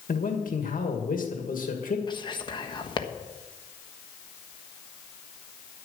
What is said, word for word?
And when King Howell wished that it was Sir Trygve, this guy up there,